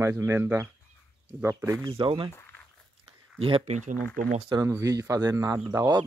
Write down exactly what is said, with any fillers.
mais ou menos da, da previsão, né? De repente eu não tô mostrando vídeo, fazendo nada da obra.